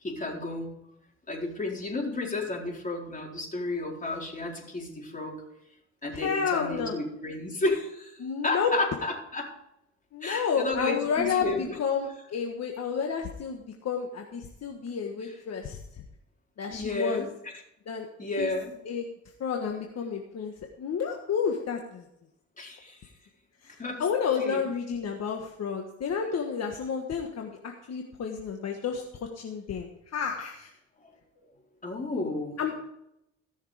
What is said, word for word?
he can go. Like the prince, you know, the princess and the frog now, the story of how she had to kiss the frog and then it Hell turned into no. a prince. Nope. You're No, not I going would to kiss rather him. become a wait. I would rather still become at least still be a waitress that she Yeah, was than kiss yeah. a frog and become a princess. No, ooh, that is. And when I was now Stay. reading about frogs, they now told me that some of them can be actually poisonous by just touching them. Ha! Oh, I'm